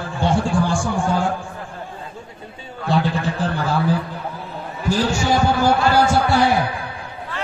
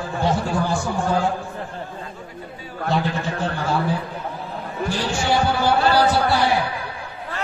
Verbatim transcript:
बेहद घमासान मुकाबला, कांटे का टक्कर मैदान में, फिर से पर मौका मिल सकता है।